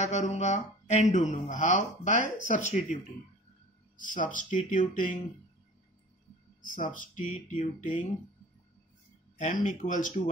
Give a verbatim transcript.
करूंगा, N ढूंढूंगा। How? Bye substituting substituting substituting m equals to